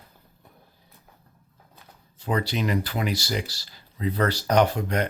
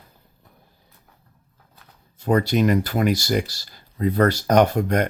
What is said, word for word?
fourteen and twenty-six, reverse alphabet.